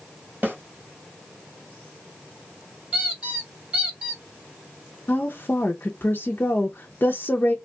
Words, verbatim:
How far could Percy go, thus arrayed?